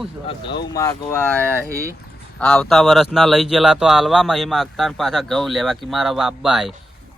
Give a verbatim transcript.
ઘઉં માગવા આયા હી આવતા વર્ષના લઈ ગયેલા તો હાલવામાં એ માગતા પાછા ઘઉં લેવા કે મારા બાપા